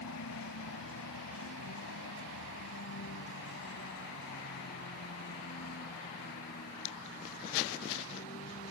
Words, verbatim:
(no speech)